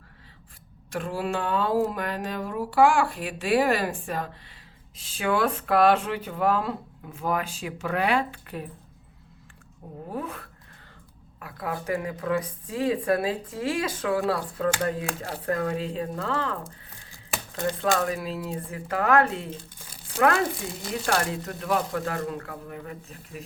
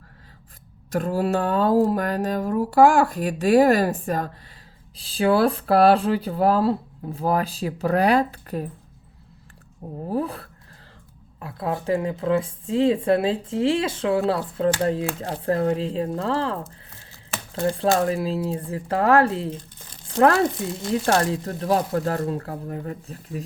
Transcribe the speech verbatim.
Труна у мене в руках і дивимося, що скажуть вам ваші предки. Ух, а карти не прості, це не ті, що у нас продають, а це оригінал. Прислали мені з Італії, з Франції і Італії. Тут два подарунка виведуть.